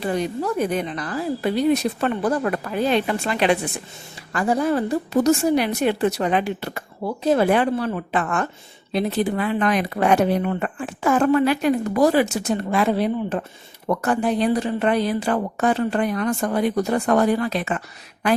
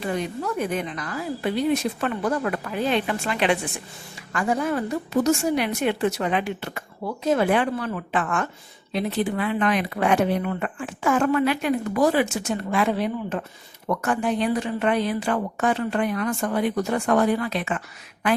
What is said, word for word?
இன்னொரு இது என்னென்னா, இப்போ வீடு ஷிஃப்ட் பண்ணும்போது அவளோட பழைய ஐட்டம்ஸ்லாம் கிடச்சிச்சு. அதெல்லாம் வந்து புதுசுன்னு நினச்சி எடுத்து வச்சு விளையாடிட்டுருக்கா. ஓகே விளையாடுமான்னு விட்டா எனக்கு இது வேண்டாம், எனக்கு வேறு வேணுன்றா. அடுத்த அரை மணி நேரத்தில் எனக்கு போர் அடிச்சிடுச்சு, எனக்கு வேறு வேணுன்றா. உட்காந்தா ஏந்திரன்றா, ஏந்திரா உட்காருன்றா, யானை சவாரி குதிரை சவாரிலாம் கேட்குறா. நான்